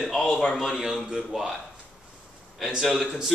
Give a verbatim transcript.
all of our money on good why. And so the consumer